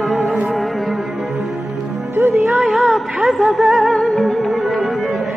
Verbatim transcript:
Dünyaya təzədən